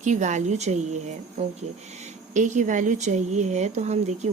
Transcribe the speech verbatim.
की वैल्यू चाहिए है। ओके, ए की वैल्यू चाहिए है तो हम देखिए